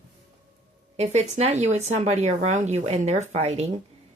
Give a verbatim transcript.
If it's not you, it's somebody around you and they're fighting.